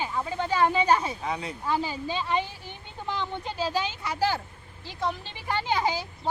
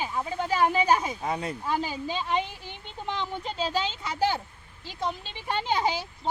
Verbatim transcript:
આપણે બધા આને જ આહે આને આને ને આ ઈ બી તમા મુझे दे दे खातर ई कंपनी भी खाने है।